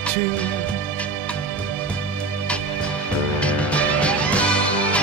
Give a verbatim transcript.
too.